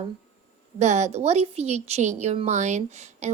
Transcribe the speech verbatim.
But what if you change your mind and